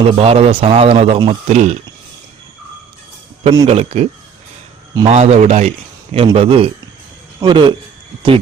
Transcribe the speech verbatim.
பாரத சனாதன தர்மத்தில் பெண்களுக்கு மாதவிடாய் என்பது ஒரு